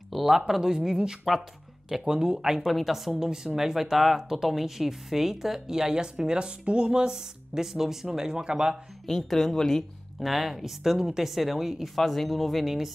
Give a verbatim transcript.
lá para dois mil e vinte e quatro, que é quando a implementação do novo ensino médio vai estar totalmente feita e aí as primeiras turmas desse novo ensino médio vão acabar entrando ali, né, estando no terceirão e, e fazendo o novo Enem nesse